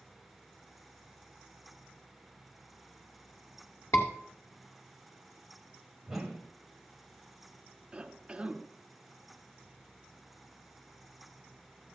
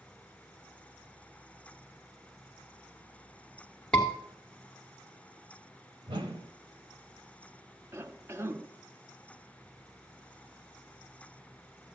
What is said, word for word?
(no speech)